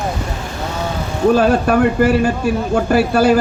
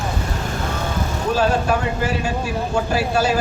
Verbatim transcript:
உலக தமிழ் பேரினத்தின் ஒற்றை தலைவர்